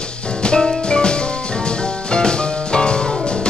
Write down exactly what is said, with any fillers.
(no speech)